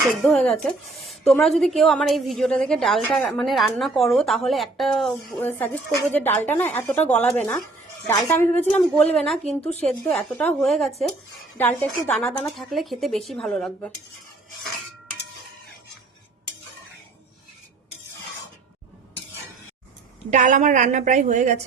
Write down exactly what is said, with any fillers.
সেদ্ধ হয়ে গেছে। তোমরা যদি কেউ আমার এই ভিডিওটা দেখে ডালটা মানে রান্না করো তাহলে একটা সাজেস্ট করবো যে ডালটা না এতটা গলাবে না। ডালটা আমি ভেবেছিলাম গলবে না, কিন্তু সেদ্ধ এতটা হয়ে গেছে, ডালটা একটু দানা দানা থাকলে খেতে বেশি ভালো লাগবে। ডাল আমার রান্না প্রায় হয়ে গেছে।